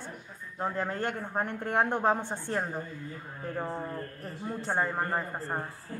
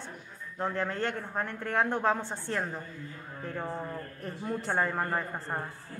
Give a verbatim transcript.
donde a medida que nos van entregando vamos haciendo, pero es mucha la demanda de frazadas.